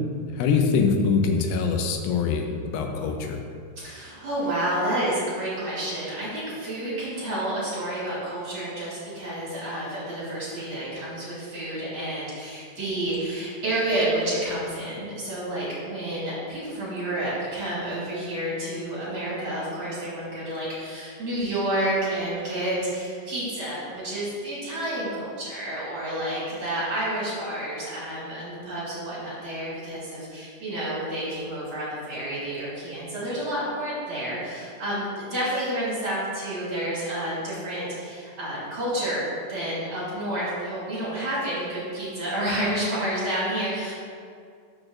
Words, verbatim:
How do you think food can tell a story about culture? Oh, wow, that is a great question. I think food can tell a story about culture just because of the diversity that comes with food and the area in which it comes in. So, like, when people from Europe come over here to America, of course, they want to go to like New York and get pizza, which is the Italian culture, or like the Irish bars um, and the pubs and whatnot there because of you know, they came over on the ferry, the Europeans. So there's a lot more there. Um, definitely here in the South too, there's a different uh, culture than up north. Uh, We don't have any good pizza or Irish bars down here,